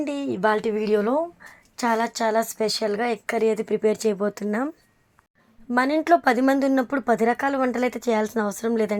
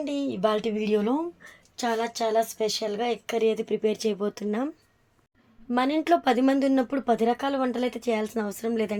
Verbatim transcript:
అండి ఇవాల్టి వీడియోలో చాలా చాలా స్పెషల్గా ఎగ్ కర్రీ అయితే ప్రిపేర్ చేయబోతున్నాం. మన ఇంట్లో పది మంది ఉన్నప్పుడు పది రకాల వంటలు అయితే చేయాల్సిన అవసరం లేదండి.